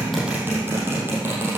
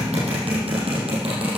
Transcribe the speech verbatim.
(no speech)